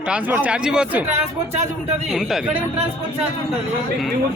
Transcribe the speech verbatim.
Transport charge ఇవ్వచ్చు. Transport charge ఉంటుంది ఉంటుంది ట్రాన్స్పోర్ట్ ఛార్జ్ ఉంటుంది.